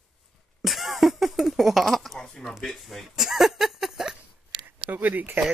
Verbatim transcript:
What? I can't see my bits, mate. Nobody cares.